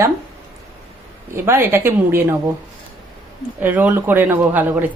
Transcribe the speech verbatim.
এবার এটাকে মুড়ে নেব, রোল করে নেব ভালো করে।